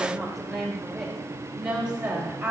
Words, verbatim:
not to blame for it. No, sir.